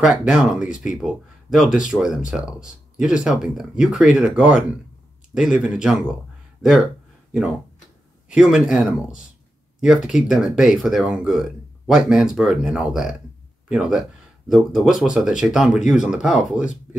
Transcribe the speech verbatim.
crack down on these people, they'll destroy themselves. You're just helping them. You created a garden. They live in a jungle. They're, you know, human animals. You have to keep them at bay for their own good. White man's burden and all that. You know, that the, the waswasa that Shaitan would use on the powerful is, is